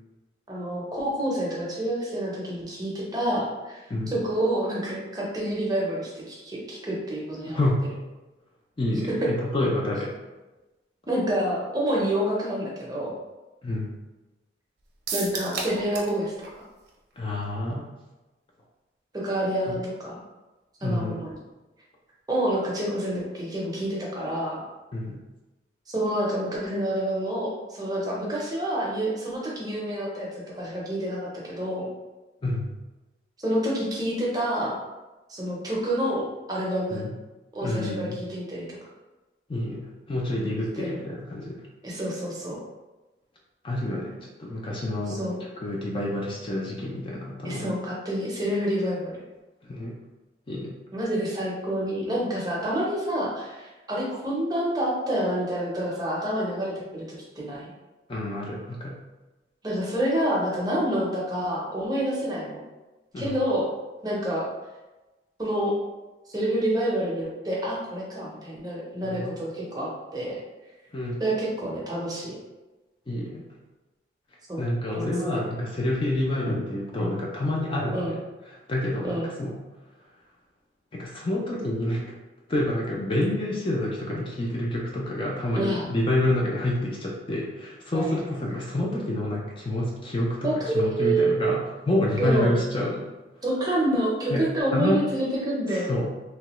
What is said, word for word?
あの、高校生とか中学生の時に聴いてたうん。曲を、なんか勝手にリバイバルして聴け聴くっていうのにハマってる。いいね。え、例えば誰？なんか、主に洋楽なんだけど、うん。なんか、セレーナ・ゴメスとか、ああ、とかアリアナとか、かな、うん。主に。を、なんか中学生の時結構聴いてたから、うん。そのなんか昔のアルバムを、そのなんか昔はゆその時有名だったやつとかしか聴いてなかったけど、うん。その時聴いてた、その曲のアルバムうん。を最初から聴いてみたりとかいいね。もうちょいディグっしてる。てみたいな感じ。え、そうそうそう。あるよね。ちょっと昔のそう。曲リバイバルしちゃう時期みたいなたえ、そう、まに。勝手にセルフリバイバル。ね。いいね。マジで最高に。なんかさ、たまにさ、あれ、こんな歌あったよな、みたいな歌がさ、頭に流れてくる時ってない？うん、ある。わかる。なんかそれが、なんか何の歌か思い出せないの。うん。けど、なんか、このセルフリバイバルによって、あ、これか、みたいになる、なるうん。ことが結構あって、うん。それは結構ね、楽しい。いいね。そう、なんかおすすめ。俺は、なんかセルフィーリバイバルっていうと、なんかたまにあるうん、のね。だけど、うん、なんかその、なんかその時になんか、例えばなんか恋愛してた時とかに聴いてる曲とかがたまにうわ、リバイバルの中に入ってきちゃって、そうするとさ、なんかその時のなんか気持ち、記憶とかわか気持ちみたいのるが、もうリバイバルしちゃうの。ー。わかんの。曲っで、て思い出あの、連れてくんだよね。そう。